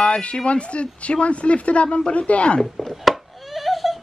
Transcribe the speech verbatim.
Uh, she wants to. She wants to lift it up and put it down.